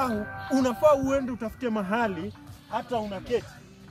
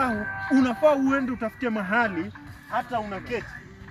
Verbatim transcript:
Unafaa uende utafute mahali hata unaketi